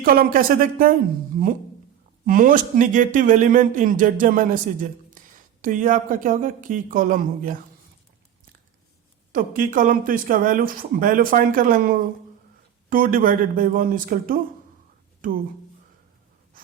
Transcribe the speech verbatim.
Column कैसे देखते हैं, most negative element in Z J minus ई जे, तो ये आपका क्या होगा, की कॉलम हो गया। तो की कॉलम तो इसका वैल्यू वैल्यू फाइंड कर लेंगे, two divided by one is equal to to,